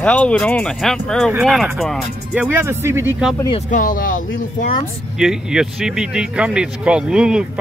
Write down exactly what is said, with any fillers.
hell would own a hemp marijuana farm? Yeah, we have a C B D company. It's called uh, Lulu Farms. Your, your C B D company is called Lulu